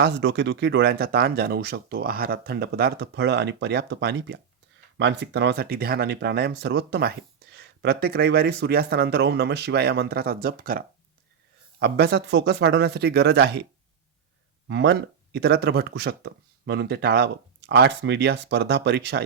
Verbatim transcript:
आज डोकेदुखी, डोळ्यांचा ताण जाणवू शकतो. आहारात थंड पदार्थ, फळं आणि पर्याप्त पाणी प्या. मानसिक तणावासाठी ध्यान आणि प्राणायाम सर्वोत्तम आहे. प्रत्येक रविवारी सूर्यास्तानंतर ओम नमः शिवाय या मंत्राचा जप करा. अभ्यासात फोकस वाढवण्यासाठी गरज आहे. मन इतरत्र भटकू शकतं, म्हणून ते टाळावं. आर्ट्स, मीडिया, स्पर्धा परीक्षा